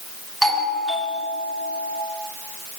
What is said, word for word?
(no speech)